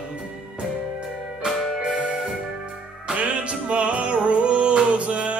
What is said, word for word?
and tomorrow's